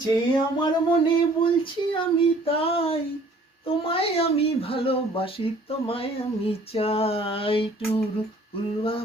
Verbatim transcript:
যে আমার মনে বলছি আমি তাই, তোমায় আমি ভালোবাসি, তোমায় আমি চাই। টুরু